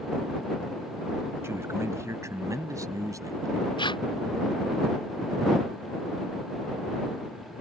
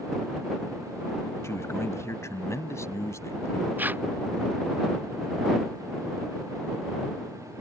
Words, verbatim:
She was going to hear tremendous news then.